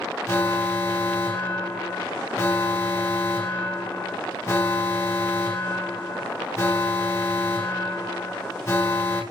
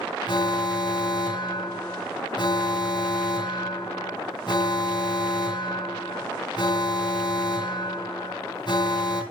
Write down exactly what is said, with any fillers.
(no speech)